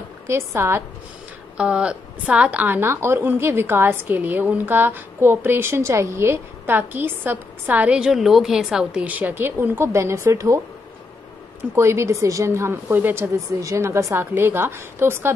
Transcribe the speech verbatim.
के साथ आ, साथ आना और उनके विकास के लिए उनका कोऑपरेशन चाहिए, ताकि सब सारे जो लोग हैं साउथ एशिया के उनको बेनिफिट हो। कोई भी डिसीजन हम कोई भी अच्छा डिसीजन अगर सार्क लेगा तो उसका